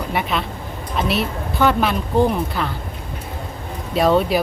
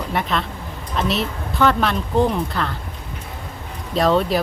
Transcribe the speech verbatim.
นะคะอันนี้ทอดมันกุ้งค่ะเดี๋ยวเดี๋ยว